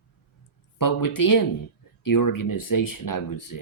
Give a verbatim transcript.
But within the organization I was in,